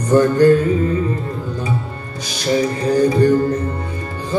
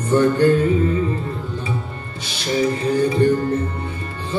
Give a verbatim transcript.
वगैरह शहर में